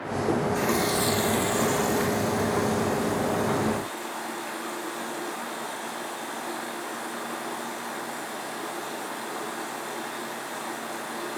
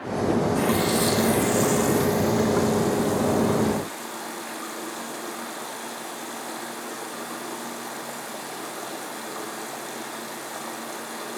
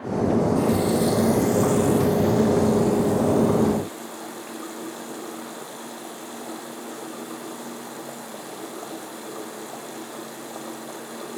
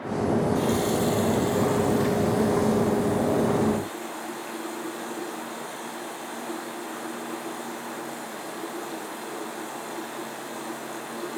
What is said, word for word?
(no speech)